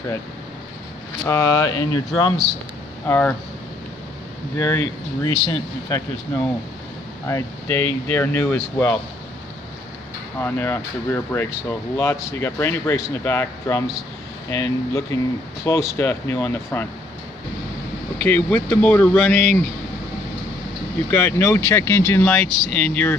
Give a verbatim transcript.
tread. Uh, and your drums are very recent. In fact, there's no, I, they, they're new as well on their, the rear brakes. So lots, you got brand new brakes in the back, drums, and looking close to new on the front. Okay, with the motor running, you've got no check engine lights, and your